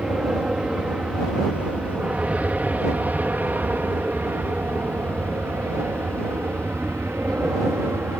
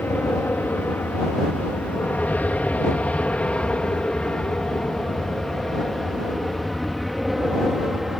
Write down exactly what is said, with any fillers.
(no speech)